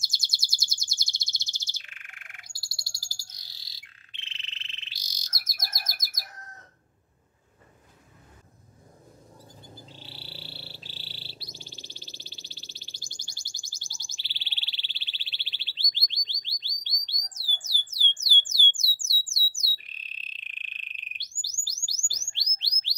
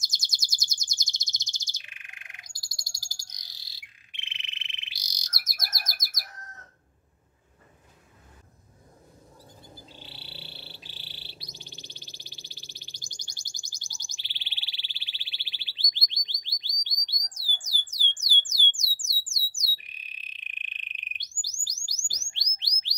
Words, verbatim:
(no speech)